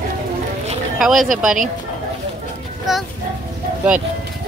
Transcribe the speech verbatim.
How is it, buddy? Good. Good.